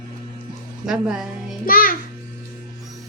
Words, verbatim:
Bye-bye. Ma!